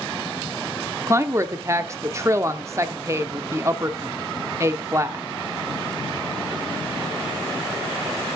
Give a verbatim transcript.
Klindworth attacks the trill on the second page with the upper A flat.